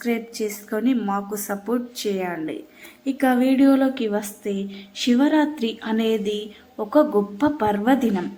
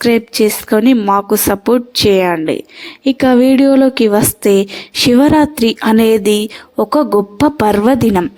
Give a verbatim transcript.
Subscribe చేసుకొని మాకు support చేయండి. ఇక వీడియోలోకి వస్తే, శివరాత్రి అనేది ఒక గొప్ప పర్వదినం.